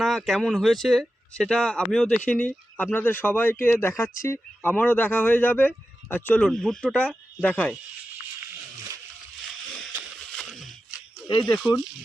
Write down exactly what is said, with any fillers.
কেমন হয়েছে সেটা আমিও দেখিনি, আপনাদের সবাইকে দেখাচ্ছি, আমারও দেখা হয়ে যাবে। আর চলুন ভুট্টোটা দেখাই। এই দেখুন